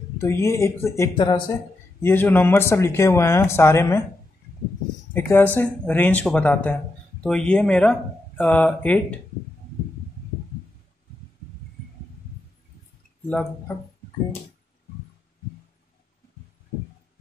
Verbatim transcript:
तो ये एक एक तरह से ये जो नंबर सब लिखे हुए हैं सारे में एक तरह से रेंज को बताते हैं। तो ये मेरा एट लगभग